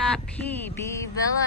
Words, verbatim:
At P B Villa.